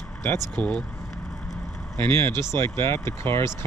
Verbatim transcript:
That's cool. And yeah, just like that, the cars come